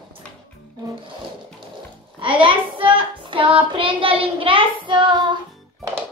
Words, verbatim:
Adesso stiamo aprendo l'ingresso.